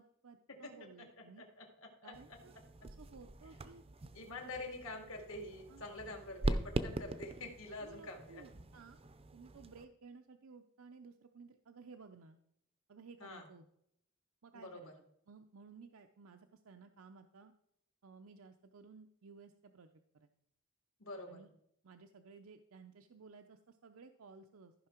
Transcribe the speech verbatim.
पटकन बोललात तुम्ही. कारण असं होतं, की इमानदारीने काम करते ही, हां. चांगलं काम करते, पटकन करते. हिला पण अजून मग काम द्या. उठता, मग तो ब्रेक घेण्यासाठी उठता आणि दुसरं कोणीतरी, "अगं हे बघ ना, अगं हे करायचं हां. होतं." मग काय बरोबर. करायचं? मग म्हणून मी काय माझं कसं आहे ना काम आता अ, मी जास्त करून यूएसच्या प्रोजेक्टवर आहे. आणि बरोबर. माझे सगळे जे ज्यांच्याशी बोलायचं असतं सगळे कॉल्सच असतात.